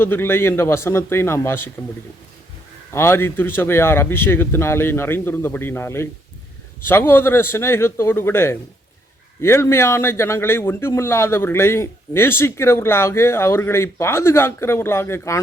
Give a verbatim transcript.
இல்லை என்ற வசனத்தை நாம் வாசிக்க முடியும். ஆதி திருச்சபையார் அபிஷேகத்தினாலே நிறைந்திருந்தபடினாலே சகோதர சிநேகத்தோடு கூட ஏழ்மையான ஜனங்களை, ஒன்றுமில்லாதவர்களை நேசிக்கிறவர்களாக, அவர்களை பாதுகாக்கிறவர்களாக காண